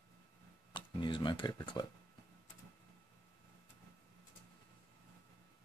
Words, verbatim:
and use my paper clip.